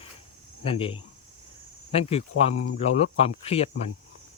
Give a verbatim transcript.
นั่นเองนั่นคือความเราลดความเครียดมัน